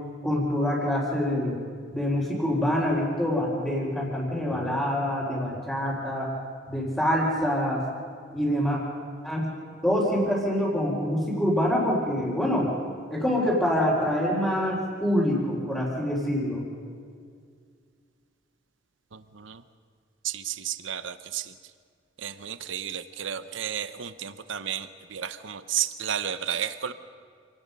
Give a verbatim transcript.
con toda clase de, de música urbana, de todo, de cantantes de baladas, de bachata, de salsas y demás. Todo siempre haciendo con música urbana porque, bueno, es como que para atraer más público, por así decirlo. Ujú. Sí, sí, sí, la verdad que sí. Es muy increíble. Creo que un tiempo también vieras como la Lo de Bragasco